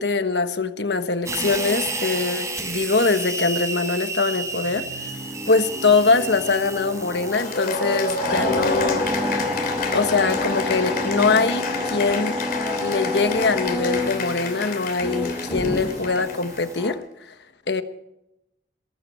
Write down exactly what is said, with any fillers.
en las últimas elecciones, eh, digo, desde que Andrés Manuel estaba en el poder, pues todas las ha ganado Morena, entonces ya no, o sea, como que no hay quien le llegue al nivel de Morena, no hay quien le pueda competir. Eh,